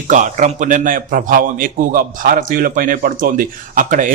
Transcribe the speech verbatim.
ఇక ట్రంప్ నిర్ణయ ప్రభావం ఎక్కువగా భారతీయులపైనే పడుతోంది. అక్కడ